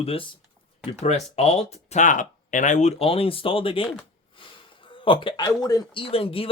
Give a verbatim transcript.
this. You press Alt Tab, and I would uninstall the game. Okay, I wouldn't even give